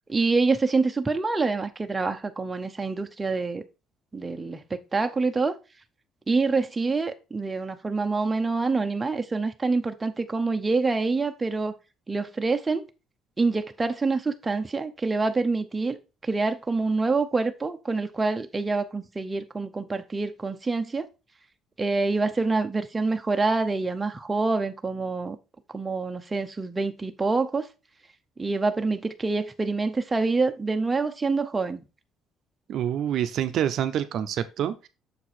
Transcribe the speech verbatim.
Y ella se siente súper mal, además que trabaja como en esa industria de, del espectáculo y todo, y recibe de una forma más o menos anónima, eso no es tan importante cómo llega a ella, pero le ofrecen inyectarse una sustancia que le va a permitir crear como un nuevo cuerpo con el cual ella va a conseguir como compartir conciencia, eh, y va a ser una versión mejorada de ella, más joven, como, como no sé, en sus veinte y pocos, y va a permitir que ella experimente esa vida de nuevo siendo joven. Uy, está interesante el concepto.